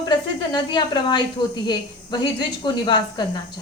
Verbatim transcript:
प्रसिद्ध नदियां प्रवाहित होती है, वही द्विज को निवास करना चाहिए।